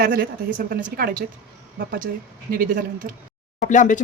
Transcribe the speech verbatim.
तयार झालेत. आता हे सर्व करण्यासाठी काढायचे आहेत बाप्पाचे नैवेद्य झाल्यानंतर. आपल्या आंब्याचे